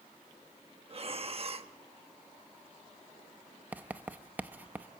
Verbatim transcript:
(no speech)